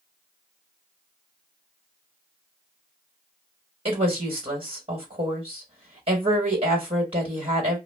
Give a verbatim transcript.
It was useless, of course. Every effort that he had,